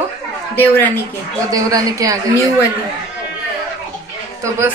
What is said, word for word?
देवरानी के वो देवरानी के आगे न्यू वाली। तो बस